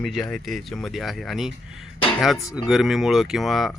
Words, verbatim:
मी जे आहे त्याच्यामध्ये आहे आणि ह्याच गरमीमुळं किंवा